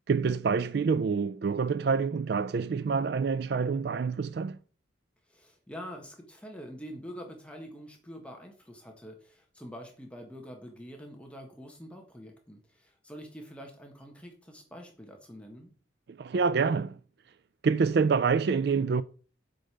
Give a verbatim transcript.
Gibt es Beispiele, wo Bürgerbeteiligung tatsächlich mal eine Entscheidung beeinflusst hat? Ja, es gibt Fälle, in denen Bürgerbeteiligung spürbar Einfluss hatte, zum Beispiel bei Bürgerbegehren oder großen Bauprojekten. Soll ich dir vielleicht ein konkretes Beispiel dazu nennen? Ach ja, gerne. Gibt es denn Bereiche, in denen Bürger